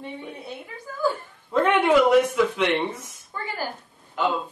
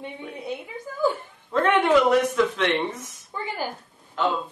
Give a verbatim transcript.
Maybe Wait. eight or so? We're gonna do a list of things. We're gonna... Of